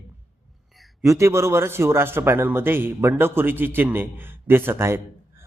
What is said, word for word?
युतीबरोबरच शिवराष्ट्र पॅनलमध्येही बंडखोरीची चिन्हे दिसत आहेत.